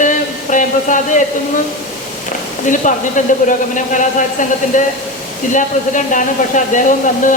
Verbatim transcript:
പ്രേംപ്രസാദ് എത്തുമെന്ന് ഇതിൽ പറഞ്ഞിട്ടുണ്ട്. പുരോഗമന കലാസാഹിത്യ സംഘത്തിൻ്റെ ജില്ലാ പ്രസിഡൻ്റാണ്. പക്ഷേ അദ്ദേഹം വന്ന്